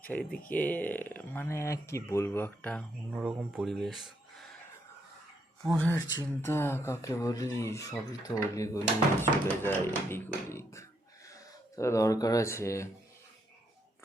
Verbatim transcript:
চারিদিকে মানে কি বলবো, একটা অন্যরকম পরিবেশ। মনের চিন্তা কাকে বলি, সবই তো অলিগলি চলে যায় এদিক ওদিক। তা দরকার আছে